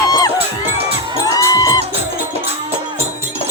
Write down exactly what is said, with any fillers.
(no speech)